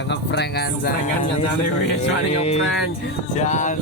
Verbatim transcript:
Ngeprank kan. Ngeprank kan nyata nih, cuma ngeprank. Jangan